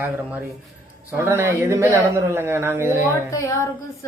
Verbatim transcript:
ஆகுற மாதிரி சொல்றேனே, எதுவுமே நடந்துரும் இல்லைங்க. நாங்க ஓட்ட யாருக்கும்